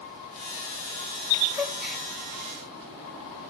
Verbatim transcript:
(no speech)